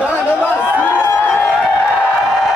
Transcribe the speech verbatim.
धन्यवाद।